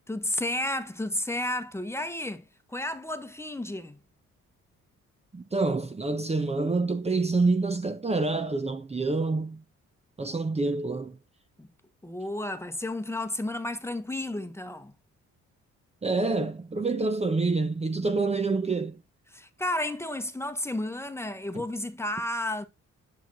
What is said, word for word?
Tudo certo, tudo certo. E aí, qual é a boa do finde? Então, final de semana eu tô pensando em ir nas cataratas, dar um peão, passar um tempo lá. Boa, vai ser um final de semana mais tranquilo, então. É, aproveitar a família. E tu tá planejando o quê? Cara, então, esse final de semana eu vou visitar.